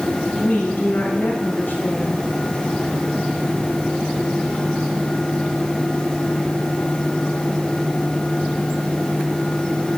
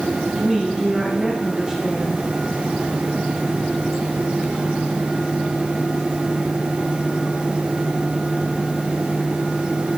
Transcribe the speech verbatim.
We do not yet understand.